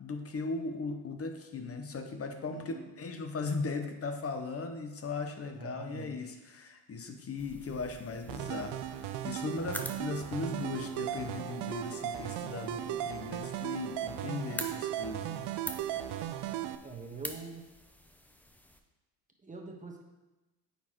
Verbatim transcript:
do que o, o, o daqui, né? Só que bate palma porque não entende, não faz ideia do que tá falando e só acha legal e é isso. Isso que, que eu acho mais bizarro. Isso foi uma das, das coisas boas de ter aprendido inglês, assim, ter estudado inglês e entender essas coisas. É, eu... Eu depois...